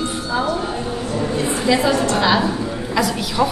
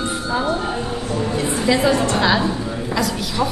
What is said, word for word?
Wer soll sie tragen? Also ich hoffe,